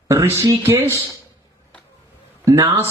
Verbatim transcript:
Rishikesh Naz